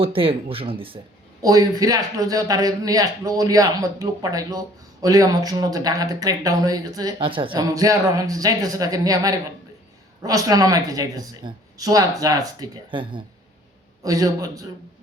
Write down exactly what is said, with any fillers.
কোথেকে ঘোষণা দিছে? ওই ফিরে আসলো যে তার নিয়ে আসলো, অলিয়া আহমদ লোক পাঠাইলো। অলিয়া আহমদ শুনলো যে ঢাকাতে ক্র্যাকডাউন হয়ে গেছে, এবং জিয়াউর রহমান যাইতেছে তাকে নিয়ে মারি ফেলবে, অস্ত্র নামাইতে যাইতেছে সোয়াত জাহাজ থেকে। ওই যে